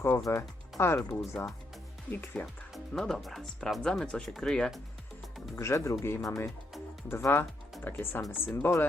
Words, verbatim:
kowę, arbuza i kwiata. No dobra, sprawdzamy, co się kryje w grze drugiej. Mamy dwa takie same symbole.